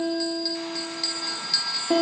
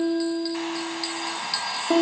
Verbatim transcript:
(no speech)